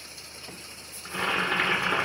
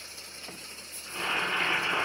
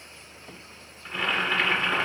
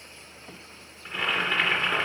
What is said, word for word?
(no speech)